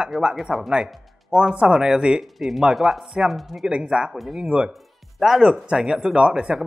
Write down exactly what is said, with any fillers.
tặng cho các bạn cái sản phẩm này. Còn sản phẩm này là gì thì mời các bạn xem những cái đánh giá của những người đã được trải nghiệm trước đó để xem các